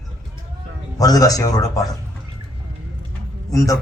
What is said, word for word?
மருதுகாசி அவரோட பாடல். இந்த